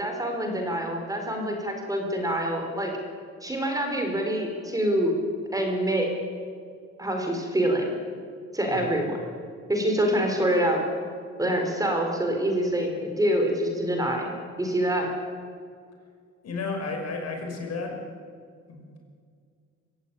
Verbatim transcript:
That sounds like denial. That sounds like textbook denial. Like, she might not be ready to admit how she's feeling to Mhm. everyone, 'cause she's still trying to sort it out within herself, so the easiest thing to do is just to deny. You see that? You know, I I I can see that. M